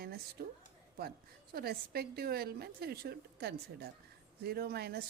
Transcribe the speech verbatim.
minus two, one. So respective elements you should consider. zero minus